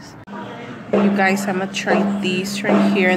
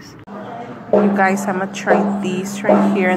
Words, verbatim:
You guys, I'm gonna try these right here.